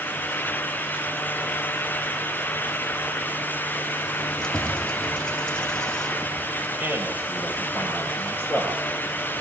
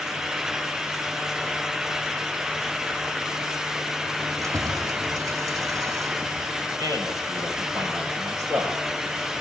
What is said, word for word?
And we let you find out next level.